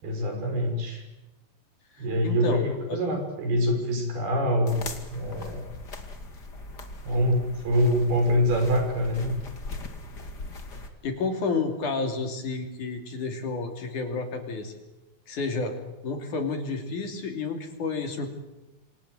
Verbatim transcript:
Exatamente. E aí eu Então, peguei muita coisa lá. Peguei sobre fiscal. É, então, foi um, um aprendizado bacana, hein? e qual foi um caso assim que te deixou, te quebrou a cabeça? Que seja um que foi muito difícil e um que foi surpreendente.